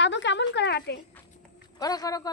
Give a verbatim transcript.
দাদু কেমন করে হাঁটে? করো করো